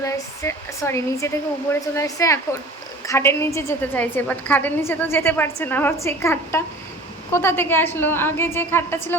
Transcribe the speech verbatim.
চলে এসছে, সরি নিচে থেকে উপরে চলে এসছে, এখন খাটের নিচে যেতে চাইছে, বাট খাটের নিচে তো যেতে পারছে না। ভাবছি খাটটা কোথা থেকে আসলো, আগে যে খাটটা ছিল